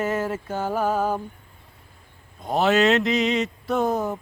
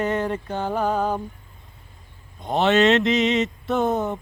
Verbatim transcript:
কালাম ভয়ে নিত্য